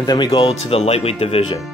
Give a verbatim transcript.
And then we go to the lightweight division.